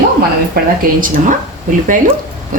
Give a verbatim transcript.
మనం ఇప్పటిదాకా వేయించినామా ఉల్లిపాయలు